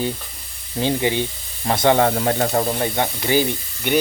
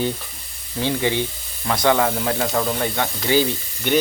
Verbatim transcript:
மீன் கறி மசாலா இந்த மாதிரிலாம் சாப்பிட்டோம்னா இதுதான் கிரேவி கிரே